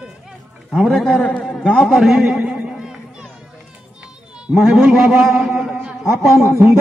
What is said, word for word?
हमारे कर गांव पर ही महबूब बाबा अपन सुंदर